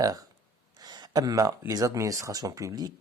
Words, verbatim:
R. أما les administrations publiques